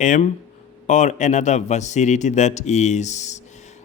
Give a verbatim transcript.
M or another versatility that is